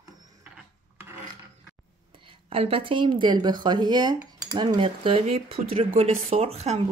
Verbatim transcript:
البته این دل بخواهیه. من مقداری پودر گل سرخ هم